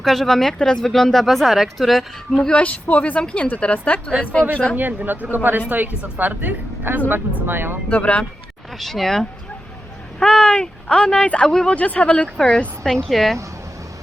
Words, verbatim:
Pokażę wam, jak teraz wygląda bazarek, który mówiłaś w połowie zamknięty teraz, tak? Tutaj jest w połowie zamknięty, no tylko parę stojek jest otwartych, ale mhm. zobaczmy, co mają. Dobra. Strasznie. Hi! Oh nice! We will just have a look first. Thank you.